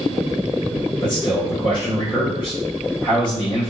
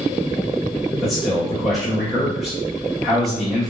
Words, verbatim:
But still, the question recurs: how is the